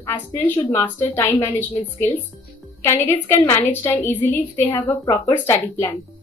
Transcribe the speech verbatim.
Aspirants should master time management skills. Candidates can manage time easily if they have a proper study plan.